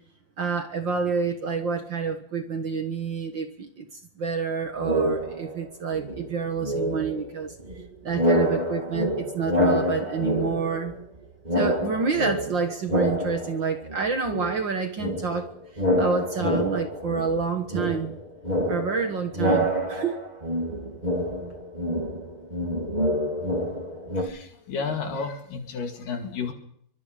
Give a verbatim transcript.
uh, evaluate like what kind of equipment do you need, if it's better, or if it's like if you're losing money because that kind of equipment it's not relevant anymore. So for me that's like super interesting. Like I don't know why, but I can talk about sound like for a long time, for a very long time. Yeah, oh, interesting. And you